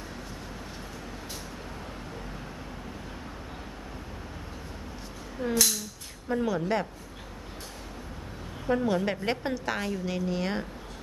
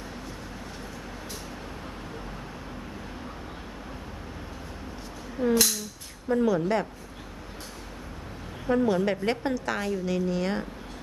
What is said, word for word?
อืมมันเหมือนแบบมันเหมือนแบบเล็บมันตายอยู่ในเนี้ย